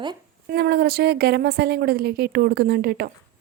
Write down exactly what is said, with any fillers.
നമ്മൾ കുറച്ച് ഗരം മസാലയും കൂടി ഇതിലേക്ക് ഇട്ട് കൊടുക്കുന്നുണ്ട് കേട്ടോ.